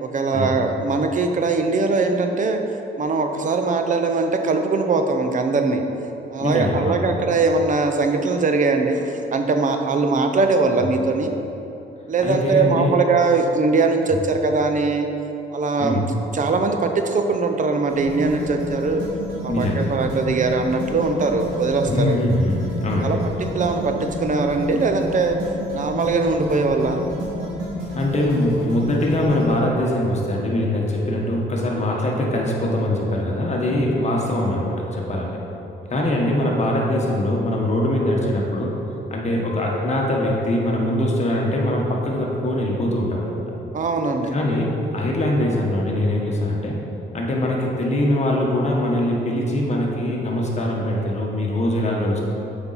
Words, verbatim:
ఒకేళ మనకి ఇక్కడ ఇండియాలో ఏంటంటే, మనం ఒక్కసారి మాట్లాడామంటే కలుపుకొని పోతాం ఇంక అందరిని. అలాగా నిజంగా. అలాగా అక్కడ ఏమన్నా సంఘటనలు జరిగాయండి? అంటే మా ఆళ్ళు మాట్లాడేవాళ్ళా మీతోని? లేదంటే అయితే మామూలుగా ఇండియా నుంచొచ్చారు కదా! అని అలా హ్మ్. చాలామంది పట్టించుకోకుండా ఉంటారనమాట. ఇండియా నుంచొచ్చారు, మా పక్కే నిజంగా. ఫ్లైట్‌లో దిగారు అన్నట్లు ఉంటారు. వదిలేస్తారు. హ్మ్. అలా అవునండి. పట్టింపులేమన్నా పట్టించుకునేవారండి? లేదంటే నార్మల్‌గానే ఉండిపోయేవాళ్ళా? అంటే మొదటిగా మన భారతదేశానికొస్తే అంటే మీరిందాక చెప్పినట్టు ఒక్కసారి మాట్లాడితే కలిసిపోతామని చెప్పారు కదా! అది వాస్తవం అనమాట చెప్పాలంటే. కానీ అండి మన భారతదేశంలో మనం రోడ్డు మీద నడిచేటప్పుడు అంటే ఒక అజ్ఞాత వ్యక్తి మన ముందొస్తున్నాడంటే మనం పక్కకు తప్పుకొని ఎళ్ళిపోతూ ఉంటామనమాట. అవునండి. కానీ ఐర్లాండ్ దేశంలో అండి నేనేం చేశానంటే, అంటే మనకి తెలియని వాళ్ళు కూడా మనల్ని పిలిచి మనకి నమస్కారం పెడతారు. మీ రోజు ఎలా గడుస్తుంది?